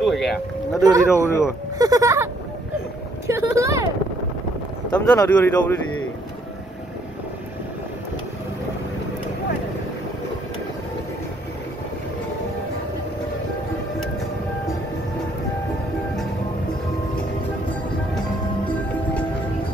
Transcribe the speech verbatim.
Đuổi kìa. Nó đưa đi đâu rồi? Tấm rất là đưa đi đâu đi thì.